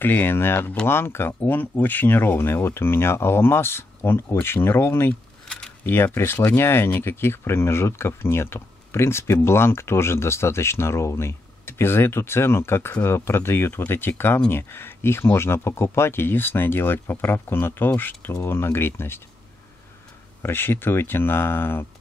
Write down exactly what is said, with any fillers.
отклеенный от бланка, он очень ровный. Вот у меня алмаз, он очень ровный. Я прислоняю, никаких промежутков нету. В принципе, бланк тоже достаточно ровный. За эту цену, как продают вот эти камни, их можно покупать. Единственное, делать поправку на то, что на гритность. Рассчитывайте на